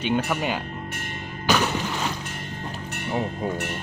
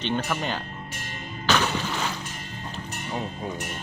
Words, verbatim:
จริงนะครับเนี่ยโอ้โห